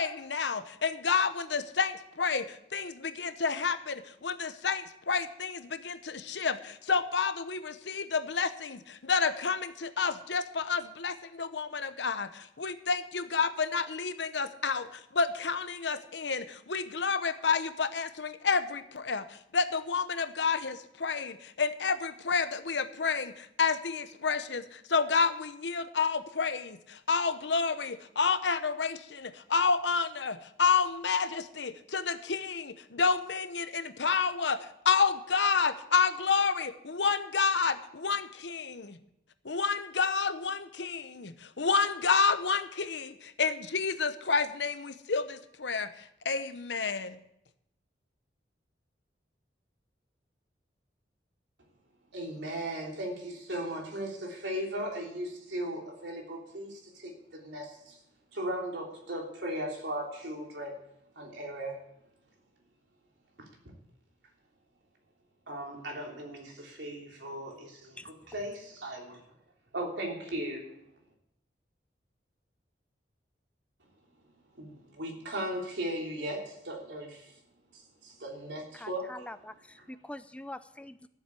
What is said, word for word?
praying now. And God, when the saints pray, things begin to happen. When the saints pray, things begin to shift. So, Father, we receive the blessings that are coming to us just for us blessing the woman of God. We thank you, God, for not leaving us out, but counting us in. We glorify you for answering every prayer that the woman of God has prayed and every prayer that we are praying as the expressions. So, God, we yield all praise, all glory, all adoration, all honor, all majesty to the King, dominion and power. Oh God, our glory, one God, one King. One God, one King. One God, one King. In Jesus Christ's name we seal this prayer. Amen. Amen. Thank you so much. Minister Favor, are you still available, please, to take the next, to round up the prayers for our children and area? Um, I don't think Minister Favor is in a good place. I will. Oh, thank you. We can't hear you yet. Don't know if it's the network. Because you have said